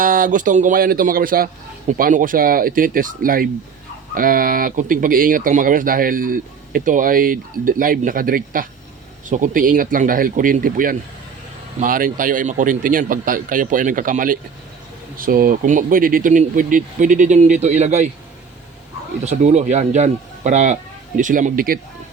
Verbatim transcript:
Uh, gustong gumaya nito mga kabers, kung paano ko siya itinitest live. Uh, kunting pag-iingat lang mga kabers dahil ito ay live nakadirekta. So kunting ingat lang dahil kuryente po yan. Maaaring tayo ay makuryente niyan pag kayo po ay nagkakamali. So kung pwede dito, pwede, pwede din dito ilagay. Ito sa dulo, yan, dyan. Para hindi sila magdikit.